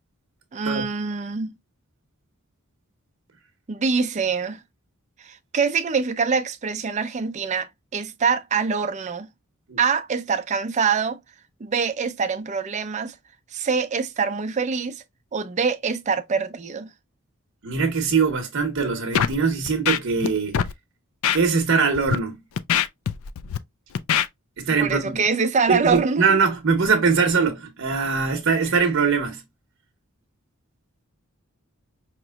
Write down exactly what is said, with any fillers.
Mm, dice, ¿qué significa la expresión argentina estar al horno? A, estar cansado, B, estar en problemas, C, estar muy feliz o D, estar perdido. Mira que sigo bastante a los argentinos y siento que, que es estar al horno. Estar en Por eso, ¿qué es estar al problemas. horno? No, no, me puse a pensar solo. Ah, estar, estar en problemas.